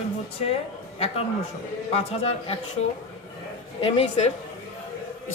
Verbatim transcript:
হচ্ছে একান্নশো পাঁচ হাজার একশো এমএইচ এর